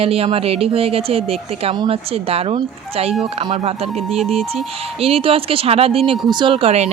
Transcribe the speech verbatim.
Finally আমার ready হয়ে গেছে, দেখতে কেমন হচ্ছে দারুণ। যাই হোক আমার ভাতারকে দিয়ে দিয়েছি। ইনি তো আজকে সারা দিনে গোসল করে না।